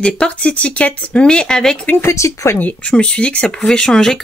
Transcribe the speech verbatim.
des portes-étiquettes, mais avec une petite poignée. Je me suis dit que ça pouvait changer.